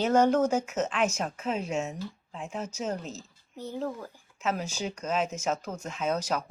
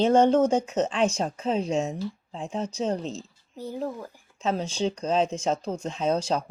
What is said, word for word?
迷了路的可爱小客人来到这里，迷路了。他们是可爱的小兔子，还有小